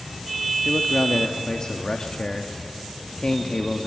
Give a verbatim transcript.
You look around and it place of rush chairs, cane tables,